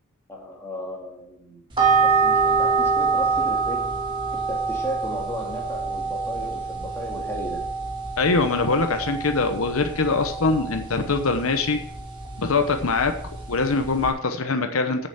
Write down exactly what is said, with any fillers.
آه، بس مش انت عارف مشكله ربط الازاي، التفتيشات وموضوع النفق والبطايق ومش البطايق والهري ده. ايوه، ما انا بقولك عشان كده. وغير كده اصلا انت بتفضل ماشي، بطاقتك معاك، ولازم يكون معاك تصريح المكان اللي انت